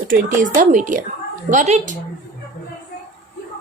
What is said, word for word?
So twenty is the median. Got it?